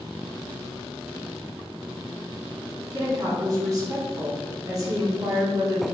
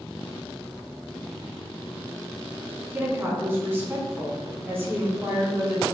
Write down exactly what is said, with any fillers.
Hancock was respectful as he inquired whether